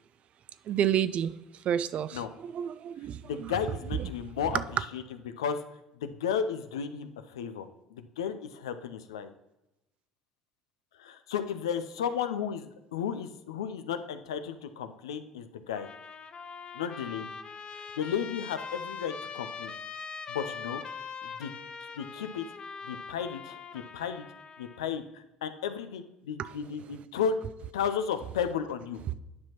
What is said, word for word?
The lady, first off. Now, the guy is meant to be more appreciative because the girl is doing him a favor. The girl is helping his life. So if there is someone who is who is who is not entitled to complain, is the guy, not the lady. The lady have every right to complain, but no, they, they keep it, they pile it, they pile it, they pile it, and every day they, they, they, they throw thousands of pebble on you.